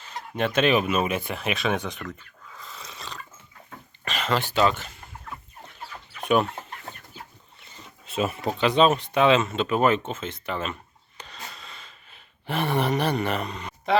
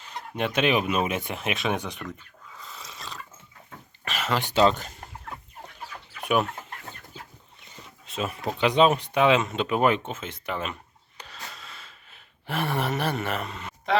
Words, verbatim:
Дня три обновляться, якщо не засруть. Ось так. Все. Все, показав, стелем, допиваю кофе і стелем. На-на-на-на.